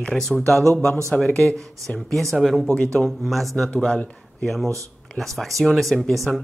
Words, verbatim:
el resultado vamos a ver que se empieza a ver un poquito más natural, digamos, las facciones empiezan